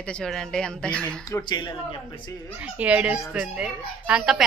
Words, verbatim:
అయితే చూడండి అంత ఇంక్లూడ్ చేయలేదని చెప్పేసి ఏడుస్తుంది అంక